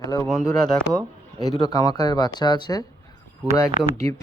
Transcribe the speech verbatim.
hello বন্ধুরা, দেখো এই দুটো কামাকারের বাচ্চা আছে, পুরো একদম ডিপ